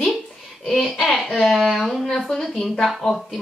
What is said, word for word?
è eh, un fondotinta ottimo.